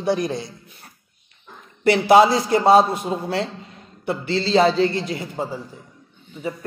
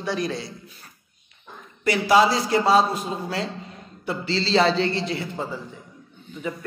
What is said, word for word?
अंदर ही रहेगी। पैंतालीस के बाद उस रुख में तब्दीली आ जाएगी, जिहत बदल जाएगी। तो जब